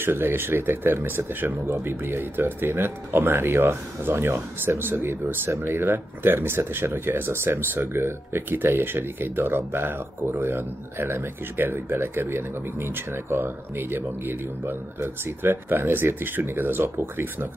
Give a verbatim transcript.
Elsődleges réteg természetesen maga a bibliai történet, a Mária az anya szemszögéből szemlélve. Természetesen, hogyha ez a szemszög kiteljesedik egy darabbá, akkor olyan elemek is kell, hogy belekerüljenek, amik nincsenek a négy evangéliumban rögzítve. Talán ezért is tűnik ez az apokrifnak